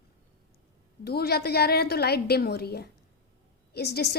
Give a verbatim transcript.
दूर जाते जा रहे हैं तो लाइट डिम हो रही है। इस डिस्टेंस